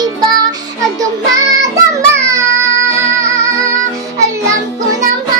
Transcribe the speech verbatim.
iba ang dumadama. Alam ko naman